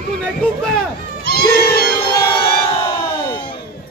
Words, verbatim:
Kuna kumpa!